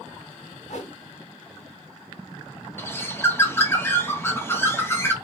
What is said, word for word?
(no speech)